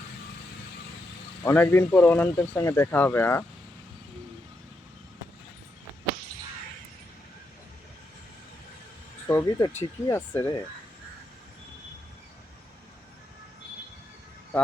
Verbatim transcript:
অনেকদিন পর অনন্তের সঙ্গে দেখা হবে। হ্যাঁ, ছবি তো ঠিকই আছে রে।